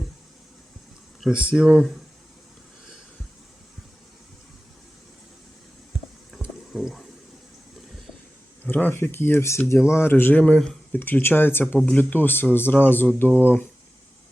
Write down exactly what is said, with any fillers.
Красиво. Графік є, всі діла, режими. Підключається по Bluetooth зразу до